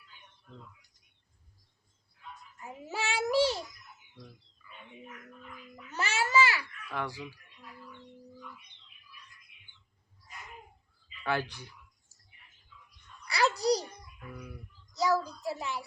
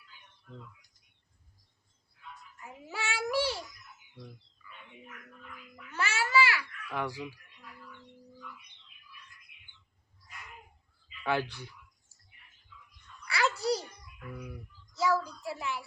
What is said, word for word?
Hmm. Mami. Hmm. Mama. अजून आजी आजी एवढीच नाही.